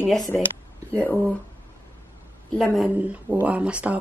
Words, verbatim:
yesterday. Little lemon water, my Starbucks.